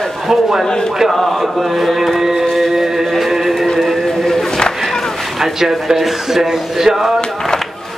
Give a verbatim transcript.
هو الكاظم. عجب السجاد